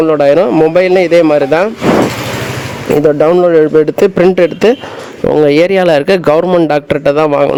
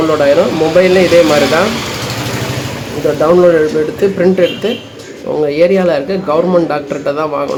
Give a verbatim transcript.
Download ஆயிரும். மொபைல்லையும் இதே மாதிரி தான். இதை டவுன்லோட் எடுத்து பிரிண்ட் எடுத்து உங்கள் ஏரியாவில் இருக்க கவர்மெண்ட் டாக்டர்கிட்ட தான் வாங்கணும்.